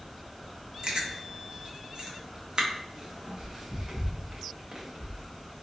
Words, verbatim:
(no speech)